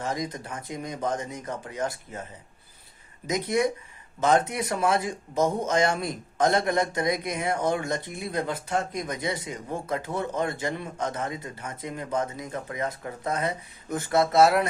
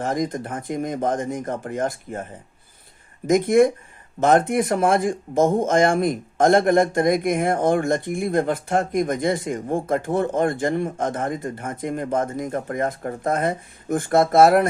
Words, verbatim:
आधारित ढांचे में बांधने का प्रयास किया है। देखिए, भारतीय समाज बहुआयामी अलग अलग तरह के हैं और लचीली व्यवस्था की वजह से वो कठोर और जन्म आधारित ढांचे में बांधने का प्रयास करता है। उसका कारण